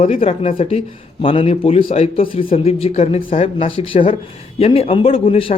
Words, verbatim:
त्वरित राखण्यासाठी माननीय पोलीस आयुक्त श्री संदीपजी कर्णिक साहेब नाशिक शहर यांनी अंबड गुन्हे शाखा